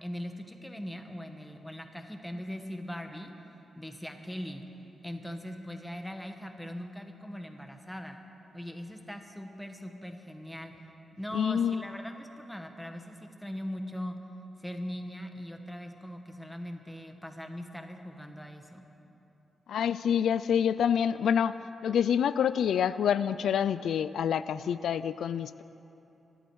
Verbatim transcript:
En el estuche que venía, o en, el, o en la cajita, en vez de decir Barbie, decía Kelly. Entonces, pues ya era la hija, pero nunca vi como la embarazada. Oye, eso está súper, súper genial. No, sí. sí, la verdad no es por nada, pero a veces sí extraño mucho ser niña y otra vez como que solamente pasar mis tardes jugando a eso. Ay, sí, ya sé, yo también. Bueno, lo que sí me acuerdo que llegué a jugar mucho era de que a la casita, de que con mis